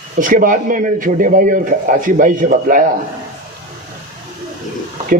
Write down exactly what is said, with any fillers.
उसके बाद में मेरे छोटे भाई और आसिफ भाई से बतलाया कि